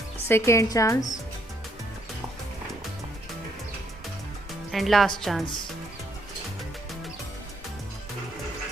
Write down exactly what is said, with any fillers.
second chance and last chance.